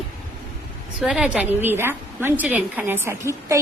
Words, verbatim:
स्वराज आणि वीरा मंचुरियन खाण्यासाठी तयार.